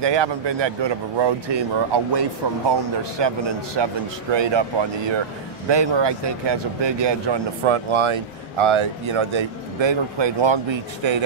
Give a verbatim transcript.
They haven't been that good of a road team, or away from home. They're seven and seven straight up on the year. Baylor, I think, has a big edge on the front line. Uh, you know, they Baylor played Long Beach State